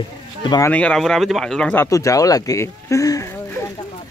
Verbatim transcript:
Dimana yang rame-rame cuma ulang satu jauh lagi.